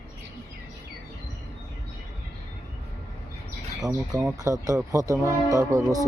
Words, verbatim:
কামড় কামড় খাওয়াতে হবে প্রথমে, তারপর